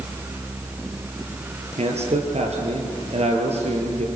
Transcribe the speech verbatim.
Can't slip past me, and I will soon get